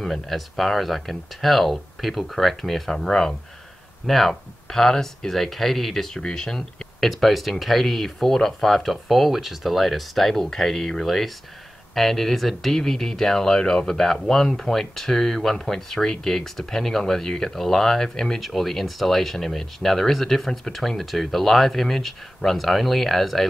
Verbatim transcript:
As far as I can tell, people correct me if I'm wrong. Now, Pardus is a K D E distribution. It's boasting K D E four point five point four, which is the latest stable K D E release, and it is a D V D download of about one point two, one point three gigs, depending on whether you get the live image or the installation image. Now, there is a difference between the two. The live image runs only as a